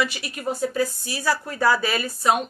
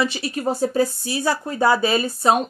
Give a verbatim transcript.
e que você precisa cuidar deles são